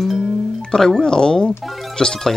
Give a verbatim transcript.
But I will, just to play